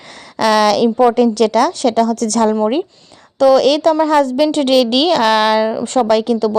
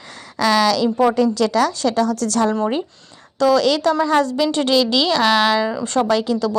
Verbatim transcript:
Important যেটা সেটা হচ্ছে ঝালমুড়ি। তো এই তো আমার হাজবেন্ড রেডি আর সবাই কিন্তু